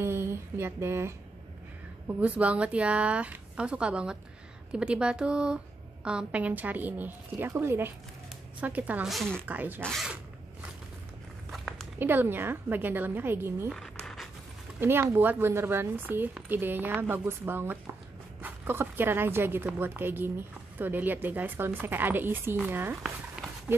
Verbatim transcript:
Nih, lihat deh. Bagus banget ya. Aku suka banget. Tiba-tiba tuh um, pengen cari ini. Jadi aku beli deh. So, kita langsung buka aja. Ini dalamnya, bagian dalamnya kayak gini. Ini yang buat bener-bener sih, idenya bagus banget. Kok kepikiran aja gitu buat kayak gini. Tuh deh, lihat deh guys, kalau misalnya kayak ada isinya. Dia